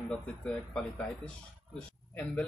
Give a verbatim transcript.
dat dit uh, kwaliteit is. Dus, en we